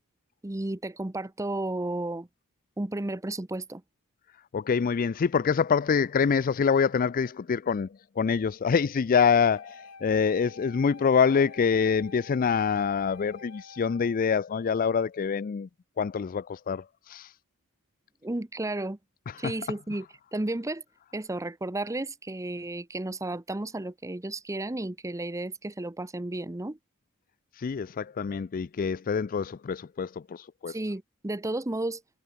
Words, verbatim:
y te comparto un primer presupuesto. Ok, muy bien. Sí, porque esa parte, créeme, esa sí la voy a tener que discutir con, con ellos. Ahí sí ya eh, es, es muy probable que empiecen a haber división de ideas, ¿no? Ya a la hora de que ven cuánto les va a costar. Mm, claro, sí, sí, sí. También pues eso, recordarles que, que nos adaptamos a lo que ellos quieran y que la idea es que se lo pasen bien, ¿no? Sí, exactamente. Y que esté dentro de su presupuesto, por supuesto. Sí, de todos modos,